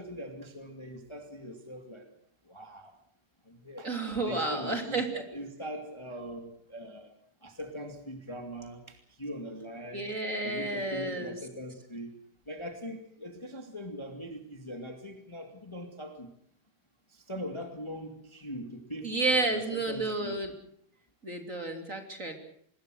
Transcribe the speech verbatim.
to the admission, then you start seeing yourself like, wow, I'm here. Wow. Then it starts um, uh, acceptance fee drama, queue on the line, and then they paying for Yes. acceptance fee. Like I think education system would have made it easier, and I think now people don't have to stand on that long queue to pay for Yes. No, acceptance fee. no, they don't actually.